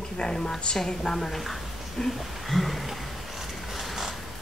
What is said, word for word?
Thank you very much, Shahid Mamman.